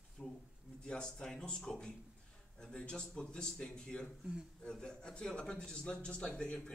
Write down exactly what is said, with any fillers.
through mediastinoscopy, and they just put this thing here. Mm-hmm. uh, the atrial appendage is just like the ear